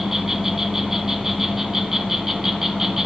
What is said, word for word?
(no speech)